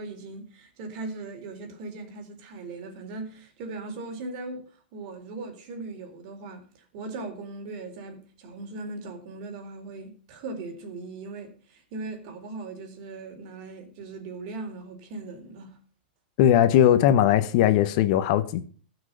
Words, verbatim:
已经就开始有些推荐开始踩雷了。反正就比方说，现在我如果去旅游的话，我找攻略在小红书上面找攻略的话，会特别注意，因为因为搞不好就是拿来就是流量，然后骗人了。对呀，就在马来西亚也是有好几